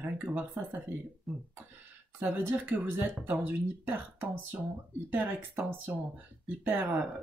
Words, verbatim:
Rien que voir ça, ça fait... Ça veut dire que vous êtes dans une hypertension, hyper extension, hyper...